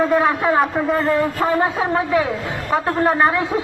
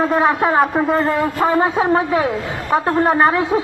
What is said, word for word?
আপনাদের আসার আপনাদের ছয় মাসের মধ্যে কতগুলো নারী